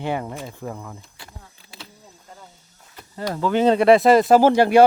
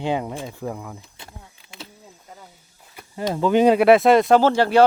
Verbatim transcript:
แห้งนะไอ้เฟืองเขาเนี่ยเออบ่มีเงินก็ได้ใช้สมุนอย่างเดียว